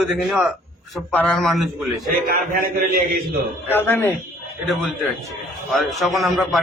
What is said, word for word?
দেখিনি সব পাড়ার মানুষ বলেছে। কার ভ্যানে করে নিয়ে গেছিল? কার ভ্যানে এটা বলতে পারছি। আর তখন আমরা